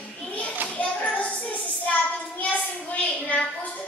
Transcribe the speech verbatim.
Ιδιαίτερο να δώσω στην Συστράτη μια συμβουλή, να ακούσετε